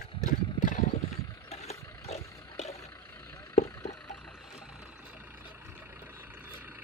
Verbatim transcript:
(no speech)